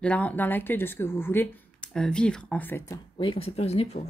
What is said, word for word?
de la, dans l'accueil de ce que vous voulez euh, vivre, en fait. Vous voyez comme ça peut résonner pour vous.